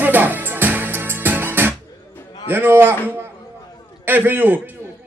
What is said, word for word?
You know what? Every youth,